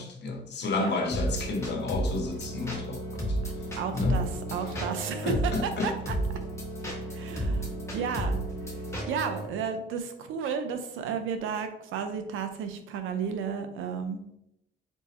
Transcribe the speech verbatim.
Ja, das ist so langweilig als Kind am Auto sitzen. Oh Gott. Auch das, auch das. Ja, ja, das ist cool, dass wir da quasi tatsächlich Parallele ähm,